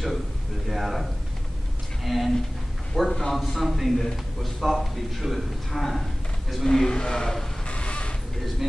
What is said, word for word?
took the data and worked on something that was thought to be true at the time. Is when you, uh, as many